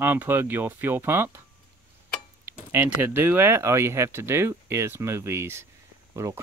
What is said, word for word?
unplug your fuel pump. And to do that, all you have to do is move these little